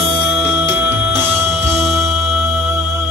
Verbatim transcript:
(no speech)